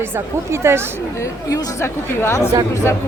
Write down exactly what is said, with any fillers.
Zakupi też? Już zakupiłam. Zakup, zakup.